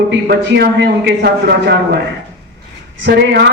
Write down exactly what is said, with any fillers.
छोटी बच्चियां हैं, उनके साथ दुराचार हुआ है। सरेआम